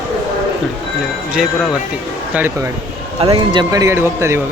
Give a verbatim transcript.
ವಿಜಯಪುರ ವರ್ತಿ ಗಾಡಿ ಗಾಡಿ ಅದಾಗಿ ಜಂಪೇಡಿ ಗಾಡಿ ಹೋಗ್ತದೆ ಇವಾಗ